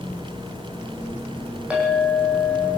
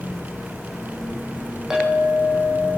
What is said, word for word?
(no speech)